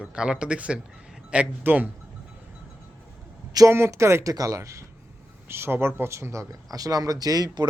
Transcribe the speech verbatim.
কালারটা দেখছেন একদম চমৎকার একটা কালার, সবার পছন্দ হবে। আসলে আমরা যেই